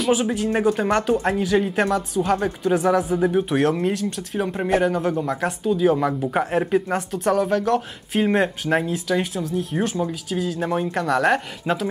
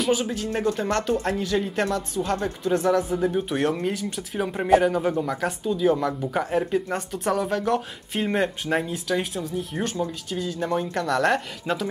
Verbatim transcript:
może być innego tematu, aniżeli temat słuchawek, które zaraz zadebiutują. Mieliśmy przed chwilą premierę nowego Maca Studio, MacBooka Air piętnastocalowego. Filmy, przynajmniej z częścią z nich, już mogliście widzieć na moim kanale. Natomiast